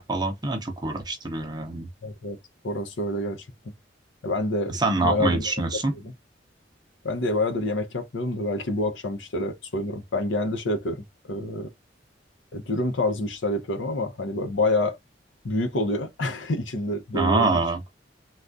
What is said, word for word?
falan filan çok uğraştırıyor yani. Evet, evet. Orası öyle gerçekten. Ya ben de Sen ne yapmayı bayağıdır yemek düşünüyorsun? yapmıyordum. Ben de bayağıdır yemek yapmıyordum da belki bu akşam işlere soyunurum. Ben genelde şey yapıyorum. E, dürüm tarzı bir şeyler yapıyorum ama hani böyle bayağı büyük oluyor içinde doldurmak Aa, için.